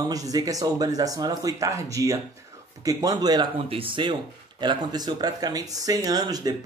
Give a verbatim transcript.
Vamos dizer que essa urbanização ela foi tardia, porque quando ela aconteceu, ela aconteceu praticamente cem anos depois.